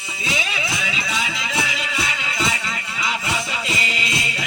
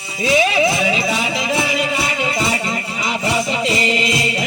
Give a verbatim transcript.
ए घड़ काट घड़ काट काट आ भक्ते